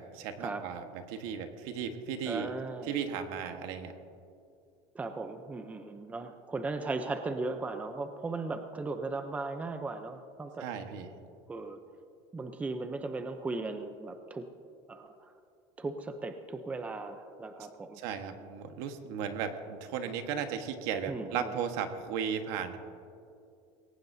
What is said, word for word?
แชทมากกว่าแบบที่พี่แบบพี่ที่พี่ที่ที่พี่ถามมาอะไรเงี้ยครับผมอืมๆๆเนาะคนน่าจะใช้แชตกันเยอะกว่าเนาะเพราะเพราะมันแบบสะดวกสบายง่ายกว่าเนาะนอกจากใช่พี่เอ่อบางทีมันไม่จำเป็นต้องคุยกันแบบทุกเอ่อทุกสเต็ปทุกเวลานะครับผมใช่ครับรู้สึกเหมือนแบบคนอันนี้ก็น่าจะขี้เกียจแบอืบรับโทรมศัพท์คุยผ่าน